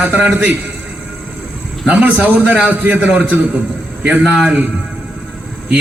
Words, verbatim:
യാത്ര നടത്തി. നമ്മൾ സൗഹൃദ രാഷ്ട്രീയത്തിൽ ഉറച്ചു നിൽക്കുന്നു. എന്നാൽ